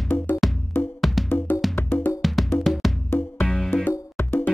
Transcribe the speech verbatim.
(no speech)